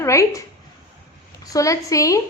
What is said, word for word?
right? So let's see.